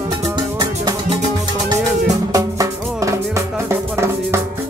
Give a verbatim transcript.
Otra vez ahora que pasó con Otoniel. No, Otoniel está desaparecido.